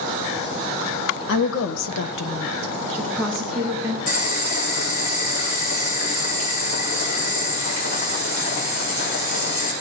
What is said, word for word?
I will go, said Doctor Manette. Did the prosecutor go?